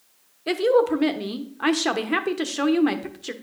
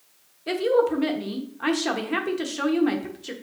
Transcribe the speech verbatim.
If you will permit me, I shall be happy to show you my picture